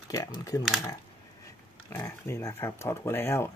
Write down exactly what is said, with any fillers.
แกะมันขึ้นมาอ่ะนี่นะครับถอดหัวแล้ว